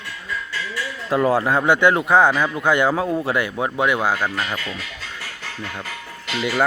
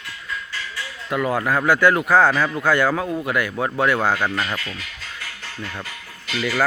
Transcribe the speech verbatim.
ตลอดนะครับแล้วแต่ลูกค้านะครับลูกค้าอยากเอามาอู้ก็ได้บ่บ่ได้ว่ากันนะครับผมนี่ครับเหล็ก